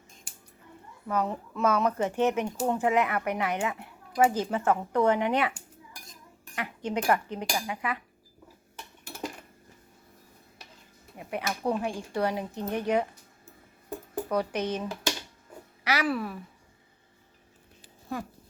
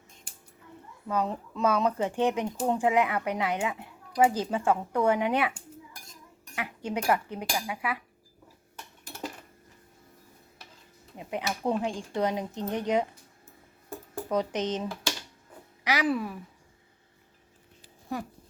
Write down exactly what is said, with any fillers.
มองมองมะเขือเทศเป็นกุ้งฉันแล้วเอาไปไหนละว่าหยิบมาสองตัวนะเนี่ยอ่ะกินไปก่อนกินไปก่อนนะคะเดี๋ยวไปเอากุ้งให้อีกตัวหนึ่งกินเยอะๆโปรตีนอ้ำ